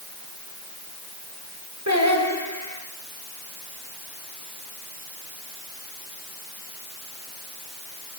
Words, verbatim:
(no speech)